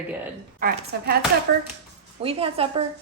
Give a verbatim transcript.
Good. All right, so I've had supper. We've had supper.